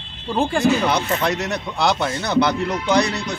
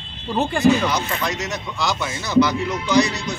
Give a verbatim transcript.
तो रोक कैसे नहीं? आप सफाई देने आप आए ना, बाकी लोग तो आए नहीं।